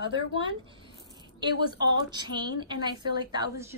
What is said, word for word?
other one, it was all chain, and I feel like that was just